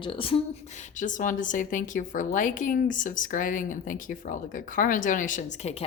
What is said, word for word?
Just, just wanted to say thank you for liking, subscribing, and thank you for all the good karma donations, K K.